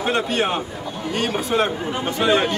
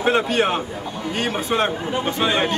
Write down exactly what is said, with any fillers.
Pela pia hii masuala masuala ya